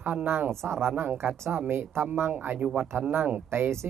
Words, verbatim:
พานังสารนังคัจฉามิธัมมังอายุวัฒนังเตสิ